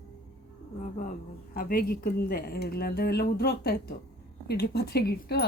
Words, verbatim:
ಹಬೆಗೆ ಇಕ್ಕಂದೆ ಇಲ್ಲಾಂದರೆ ಎಲ್ಲ ಉದುರೋಗ್ತಾಯಿತ್ತು ಇಡ್ಲಿ ಪಾತ್ರೆಗೆ ಇಟ್ಟು